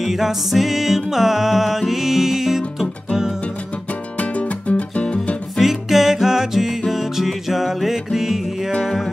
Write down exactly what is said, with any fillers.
Iracema e Tupã. Fiquei radiante de alegria.